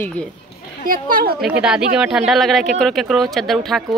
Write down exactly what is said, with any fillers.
देखिए दादी के वहाँ ठंडा लग रहा है, केकरो केकरो चादर उठा के